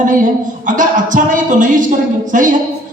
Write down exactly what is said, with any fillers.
नहीं है, अगर अच्छा नहीं तो नहीं यूज करेंगे, सही है।